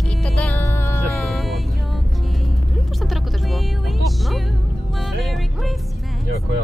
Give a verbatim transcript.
I tada! No, już tam roku też było. No. Nie ma